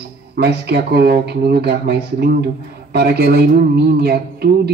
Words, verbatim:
mas que a coloque no lugar mais lindo, para que ela ilumine a tudo